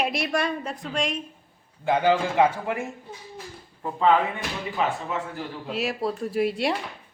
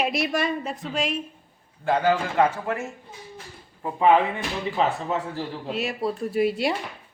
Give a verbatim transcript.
ready પા દક્ષુભાઈ દાદા વગર કાચો પડી પપ્પા આવીને થોડી પાછો પાછો જોજો એ પોતું જોઈ જે